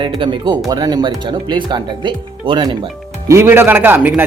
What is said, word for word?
డైరెక్ట్గా మీకు owner number ఇచ్చాను, please contact the owner number. ఈ వీడియో కనుక మీకు